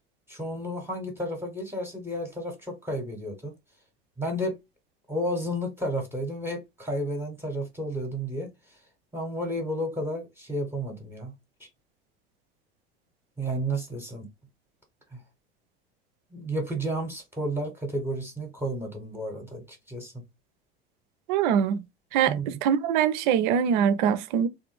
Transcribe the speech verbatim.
çoğunluğu hangi tarafa geçerse diğer taraf çok kaybediyordu. Ben de o azınlık taraftaydım ve hep kaybeden tarafta oluyordum diye. Ben voleybolu o kadar şey yapamadım ya. Yani nasıl desem, yapacağım sporlar kategorisine koymadım bu arada açıkçası. Ha. Ha, Hı. tamamen şey ön yargı aslında.